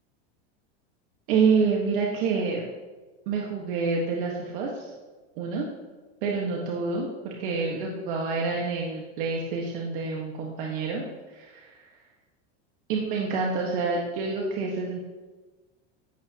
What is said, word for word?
Eh, mira que me jugué The Last of Us uno, pero no todo, porque lo jugaba era en el PlayStation de un compañero y me encanta, o sea, yo digo que es el